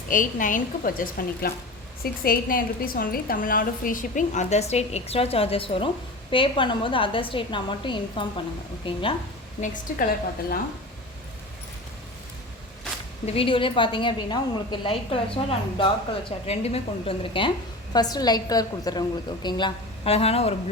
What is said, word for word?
Eight நைனுக்கு purchase பண்ணிக்கலாம். Six eight nine rupees only. Tamil Nadu free shipping. Other state extra charges வரும். பே பண்ணும்போது other state நான் மட்டும் இன்ஃபார்ம் பண்ணுங்கள். ஓகேங்களா. நெக்ஸ்ட்டு கலர் பார்த்துடலாம். இந்த வீடியோலேயே பார்த்தீங்க அப்படின்னா உங்களுக்கு light colour chart and dark colour chart ரெண்டுமே கொண்டு வந்திருக்கேன். ஃபஸ்ட்டு லைட் கலர் கொடுத்துட்றேன் உங்களுக்கு. ஓகேங்களா. அழகான ஒரு